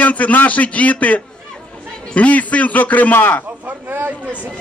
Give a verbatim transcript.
Наші діти, мій син, зокрема.